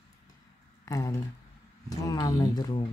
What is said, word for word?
L. Tu mamy drugą.